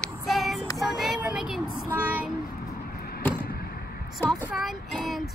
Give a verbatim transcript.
And so today we're making slime, soft slime, and